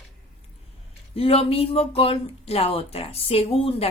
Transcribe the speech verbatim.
Lo mismo con la otra, segunda